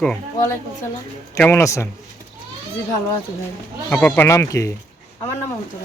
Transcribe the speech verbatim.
ওয়ালাইকুম সালাম। কেমন আছেন? জি ভালো আছি ভাই। আপনার নাম কি? আমার নাম অন্তরা।